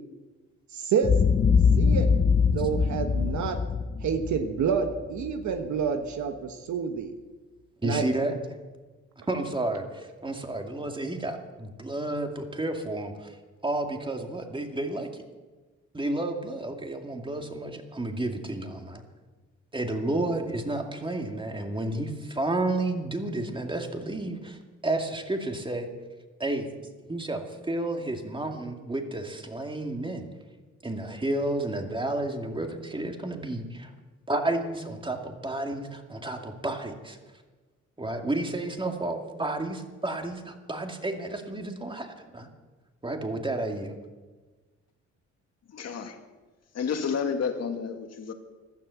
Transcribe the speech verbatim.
Since seeing thou hast not hated blood, even blood shall pursue thee. You see that? I'm sorry. I'm sorry. The Lord said he got blood prepared for him, all because what? They they like it. They love blood. Okay, I want blood so much, I'm going to give it to y'all, man. And the Lord is not playing, man. And when he finally do this, man, best believe, as the scripture said, hey, he shall fill his mountain with the slain men in the hills and the valleys and the rivers. There's going to be bodies on top of bodies on top of bodies. Right? What did he say in Snowfall? Bodies, bodies, bodies. Hey, man, that's believe it's going to happen, man. Right? But with that, I yield. God. And just to let me back on that, what you